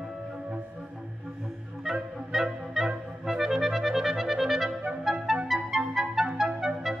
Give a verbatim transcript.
(no speech)